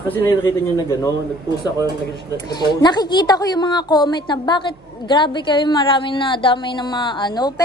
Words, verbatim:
Kasi nakikita niyo na gano'n, nag-post ako yung nag-post. Nakikita ko yung mga comment na bakit grabe kayo maraming nadamay ng mga ano.